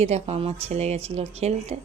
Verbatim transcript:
দেখো আমার ছেলে গেছিলো খেলতে।